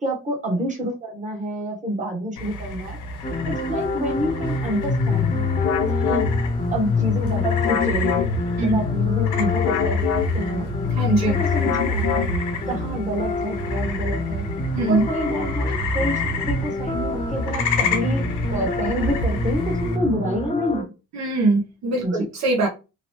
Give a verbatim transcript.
कि आपको अभी शुरू करना है या फिर बाद में शुरू करना है। It's like when you can understand कि अब चीज़ें ज़्यादा क्लिक हो रही हैं, जब आप चीज़ें सीधे जैसे अपने आप को हैं, हाँ तो जी। आपको समझ में आता है कहाँ गलत है, कौन गलत है। और हुँ, कई बार ना कई चीज़ों को सही में उठ के अगर आप पहले अ, पहल भी करते हैं तो उसमें कोई बुराइयाँ नहीं हैं। हुँ, बिल्कुल, जी। सही बात।